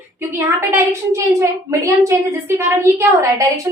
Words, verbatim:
क्योंकि यहाँ पे डायरेक्शन चेंज है, मीडियम चेंज है, जिसके कारण ये क्या हो रहा है, डायरेक्शन